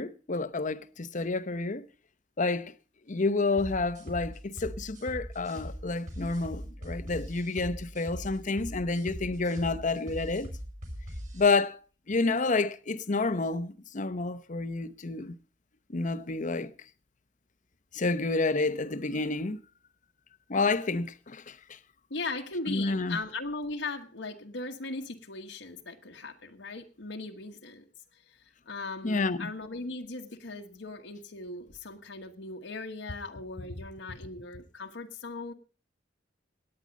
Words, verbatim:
well, uh, like to study a career, like you will have like it's su- super uh like normal, right? That you begin to fail some things and then you think you're not that good at it, but you know, like it's normal. It's normal for you to not be like so good at it at the beginning. Well, I think. Yeah, it can be. Yeah. Um, I don't know. We have like there's many situations that could happen, right? Many reasons. Um, Yeah. I don't know. Maybe it's just because you're into some kind of new area or you're not in your comfort zone.